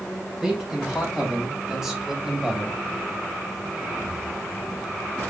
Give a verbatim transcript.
Bake in a hot oven, then split and butter.